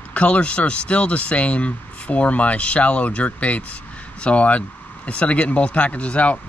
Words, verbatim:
Colors are still the same for my shallow jerkbaits. So I, instead of getting both packages out,